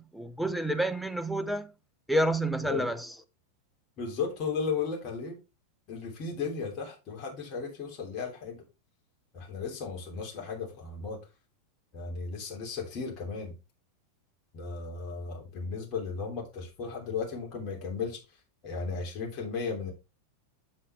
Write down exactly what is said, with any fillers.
والجزء اللي باين منه فوق ده هي راس المسله بس. بالظبط، هو ده اللي بقول لك عليه، ان في دنيا تحت محدش عارف يوصل ليها لحاجه. احنا لسه ما وصلناش لحاجه في الاهرامات، يعني لسه لسه كتير كمان. ده بالنسبه للي هم اكتشفوه لحد دلوقتي ممكن ما يكملش يعني عشرين في المية من